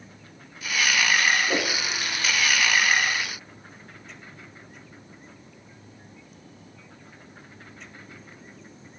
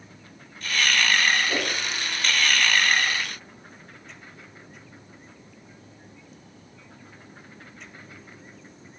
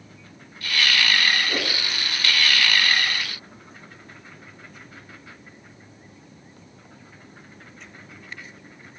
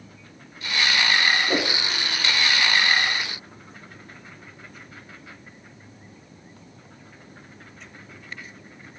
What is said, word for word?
(no speech)